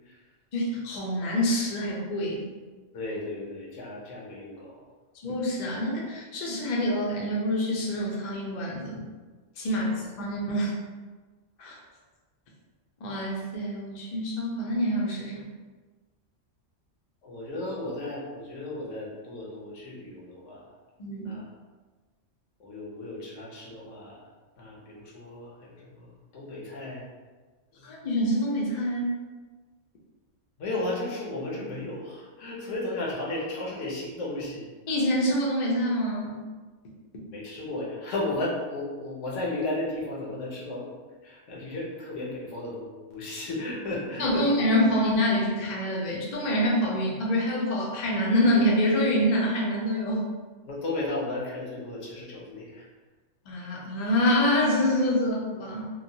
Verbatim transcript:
对，好难吃还贵。就是啊，那个去吃海底捞，感觉不如去吃那种苍蝇馆子，起码苍蝇。哇塞，我去烧烤，那你还有吃啥？嗯，啊，你喜欢吃东北菜？你以前吃过东北菜吗？那东北人跑你那里去开了呗？东北人还跑云啊，不是，还有跑海南的呢。你还别说云南，海南都有。啊啊，这这这，好吧。